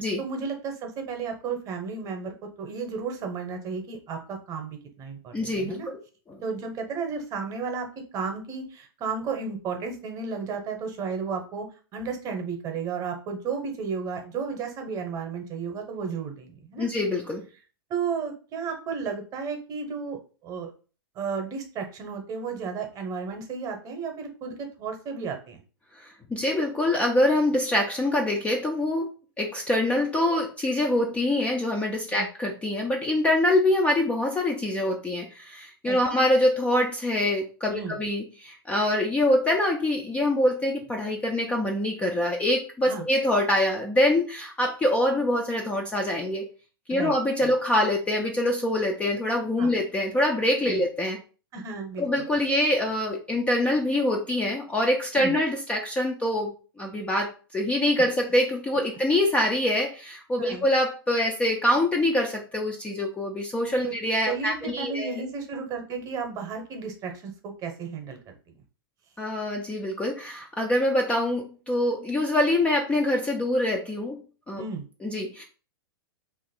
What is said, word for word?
जी। तो मुझे लगता है सबसे पहले आपको फैमिली मेंबर को तो ये ज़रूर समझना चाहिए कि आपका काम भी कितना इम्पोर्टेंट जी, है, है ना? बिल्कुल। तो जब कहते हैं ना जब सामने वाला आपके काम की काम को इम्पोर्टेंस देने लग जाता है तो शायद वो आपको अंडरस्टैंड भी करेगा और आपको जो भी चाहिए होगा, जो भी जैसा भी एनवायरनमेंट चाहिए होगा तो वो ज़रूर देंगे, है ना? जी, बिल्कुल। तो क्या आपको लगता है कि जो अ अ, डिस्ट्रैक्शन होते हैं वो ज़्यादा एनवायरनमेंट से ही आते हैं या फिर खुद के थॉट से भी आते हैं? जी, बिल्कुल, अगर हम डिस्ट्रैक्शन का देखें तो वो एक्सटर्नल तो चीज़ें होती ही हैं जो हमें हुँ, डिस्ट्रैक्ट करती हैं, बट इंटरनल भी हमारी बहुत सारी चीज़ें होती हैं। यू नो अच्छा। हमारे जो थॉट्स हैं हुँ, कभी-कभी और ये होता है ना कि ये हम बोलते हैं कि पढ़ाई करने का मन नहीं कर रहा है, एक बस हाँ, ये थॉट आया, देन आपके और भी बहुत सारे थॉट्स आ जाएँगे कि यू नो राइट, अभी राइट। चलो खा लेते हैं, अभी चलो सो लेते हैं, थोड़ा घूम हाँ, लेते हैं, थोड़ा ब्रेक ले लेते हैं। हाँ, तो बिल्कुल। बिल्कुल ये अ, इंटरनल भी होती हैं और हुँ, एक्सटर्नल डिस्ट्रैक्शन तो अभी बात ही नहीं कर सकते क्योंकि वो इतनी सारी है, वो हाँ। बिल्कुल आप ऐसे काउंट नहीं कर सकते उस चीज़ों को। अभी सोशल तो मीडिया है, चलिए फिर फैमिली पहले है। यहीं से शुरू करते हैं कि आप बाहर की डिस्ट्रैक्शंस को कैसे हैंडल करती हैं? अ, जी बिल्कुल। अगर मैं बताऊँ तो यूजुअली मैं अपने घर से दूर रहती हूँ। अ, हुँ, जी।